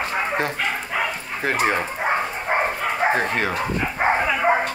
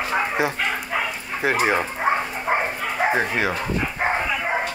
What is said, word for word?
Go. Good heel. Good heel.